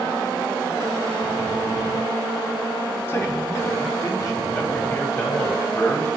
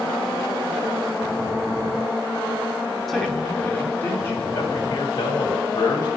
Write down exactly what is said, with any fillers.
Take a look at the vintage memory gear found on the Prairie